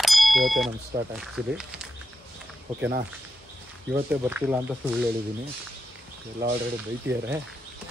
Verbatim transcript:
ಇವತ್ತೇ ನಮ್ಮ start actually, ಓಕೆನಾ? ಇವತ್ತೇ ಬರ್ತಿಲ್ಲ ಅಂತ ಸುಳ್ಳು ಹೇಳಿದ್ದೀನಿ, ಎಲ್ಲ ಆಲ್ರೆಡಿ ಬೈತಿದ್ದಾರೆ.